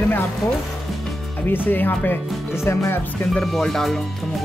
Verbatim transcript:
मैं आपको अभी से यहाँ पे जैसे मैं अब इसके अंदर बॉल डाल रहा हूँ।